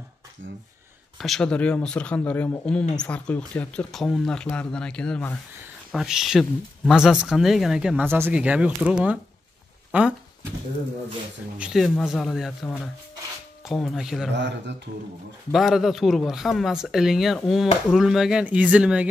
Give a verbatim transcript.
Qashqadaryo va Surxondaryo umuman farqi yo'q deyapti. Qovun narxlaridan akalar mana вообще mazasi qanday ekan aka? Mazasiga gap yo'q turib, ha? Ha? Juda mazali deyapti mana. Qovun akalar. Barida to'ri bor. Barida to'ri bor. Hammasi ilingan, umuman urilmagan, ezilmagan